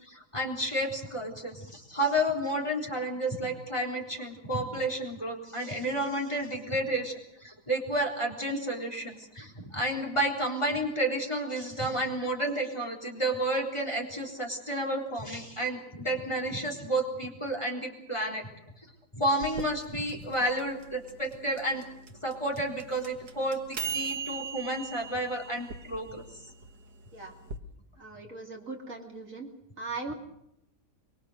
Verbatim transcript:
and shapes cultures. However, modern challenges like climate change, population growth, and environmental degradation require urgent solutions. And by combining traditional wisdom and modern technology, the world can achieve sustainable farming and that nourishes both people and the planet. Farming must be valued, respected, and supported because it holds the key to human survival and progress. Yeah, uh, it was a good conclusion. I